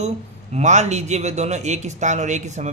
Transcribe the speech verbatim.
मान लीजिए वे दोनों एक स्थान और एक ही समय